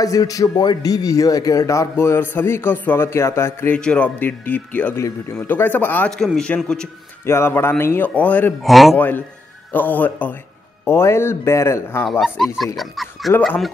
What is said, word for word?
It's your boy D V here, एक dark boy, और सभी का स्वागत किया जाता है क्रिएचर ऑफ द डीप की अगली वीडियो में। तो गाइस अब आज का मिशन कुछ ज़्यादा बड़ा नहीं है, और ऑयल ऑयल ऑयल बैरल, हाँ बस यही सही है। मतलब हम